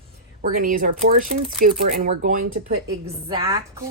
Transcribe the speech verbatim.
We're going to use our portion scooper and we're going to put exactly